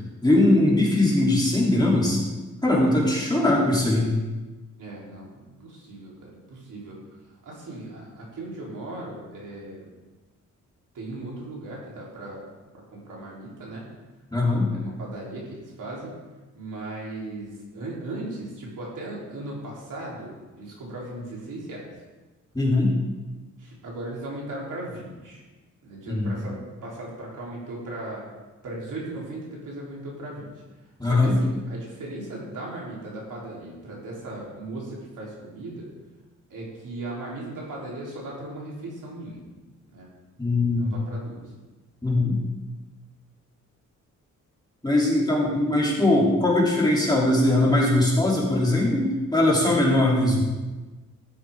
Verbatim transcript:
Veio um, um bifezinho de cem gramas. Cara, vontade de chorar com isso aí. É, não, impossível, cara, impossível. Assim, a- aqui onde eu moro, é, tem um outro lugar que dá pra, pra comprar marmita, né? É Aham. uma padaria que eles fazem, mas an- antes, tipo, até an- ano passado, eles cobravam dezesseis reais. Uhum. Agora eles aumentaram para vinte, né? De ano Uhum. passado, passado para cá aumentou para para dezoito e noventa e depois aumentou para vinte. Só que Aham. assim, a diferença da marmita da padaria para dessa moça que faz comida é que a marmita da padaria só dá para uma refeição minha, né? Não dá Uhum. para duas. Uhum. Mas então, mas tipo, qual que é o diferencial das dela? Ela é mais gostosa, por exemplo? Ou ela é só menor mesmo?